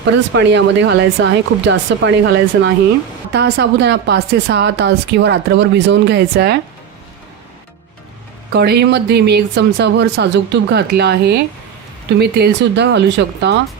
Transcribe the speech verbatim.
परत पाणी यामध्ये घालायचं आहे, खूप जास्त पाणी घालायचं नाही। आता हा साबुदाणा पाच ते सहा तास किंवा रात्रभर भिजवून घ्यायचा आहे। कढईमध्ये मी एक चमचाभर साजूक तूप घातलं आहे, तुम्ही तेल सुद्धा घालू शकता।